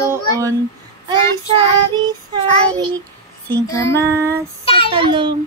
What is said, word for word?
doon ay sari-sari, singkamas sa talong.